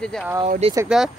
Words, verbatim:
देख सकते हैं